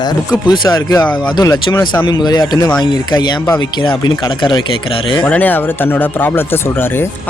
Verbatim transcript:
Book புதுசாக இருக்குது, அதுவும் லட்சுமண சாமி முதலியாட்டு வாங்கியிருக்கா, ஏன்பா வைக்கிற அப்படின்னு கடைக்காரர் கேட்குறாரு. உடனே அவர் தன்னோட ப்ராப்ளத்தை சொல்கிறாரு.